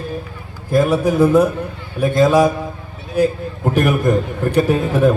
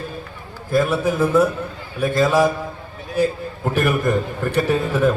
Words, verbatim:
കേരളത്തിൽ നിന്ന് അല്ലെ കേരളത്തിലെ കുട്ടികൾക്ക് ക്രിക്കറ്റിന്